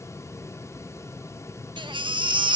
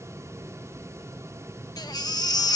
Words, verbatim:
(no speech)